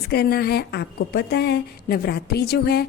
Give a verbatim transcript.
करना है। आपको पता है नवरात्रि जो है